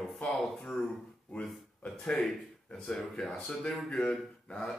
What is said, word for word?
follow through with a take and say, okay, I said they were good. Now